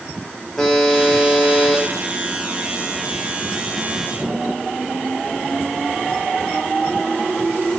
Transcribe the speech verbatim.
(no speech)